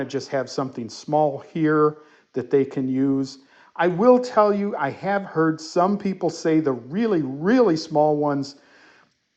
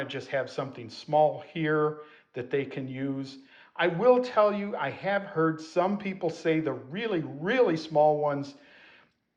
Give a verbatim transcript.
just have something small here that they can use. I will tell you, I have heard some people say the really, really small ones